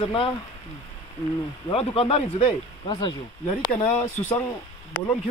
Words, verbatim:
ना यार दुकानदार इंजदे का साजो यारी कना सुसंग बोलोन